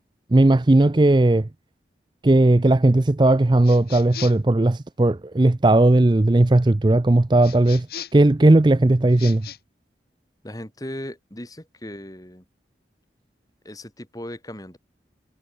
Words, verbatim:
Me imagino que, que, que la gente se estaba quejando tal vez por el, por la sit- por el estado del- de la infraestructura, cómo estaba tal vez. ¿Qué, es- qué es lo que la gente está diciendo? La gente dice que ese tipo de camión